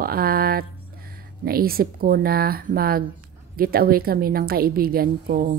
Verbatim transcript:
At naisip ko na mag-getaway kami ng kaibigan ko